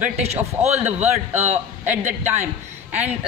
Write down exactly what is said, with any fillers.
British of all the world uh, at that time. And